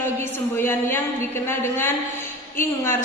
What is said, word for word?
Semboyan yang dikenal dengan Ingar